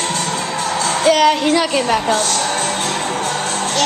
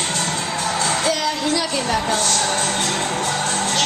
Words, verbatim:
Yeah, he's not getting back up.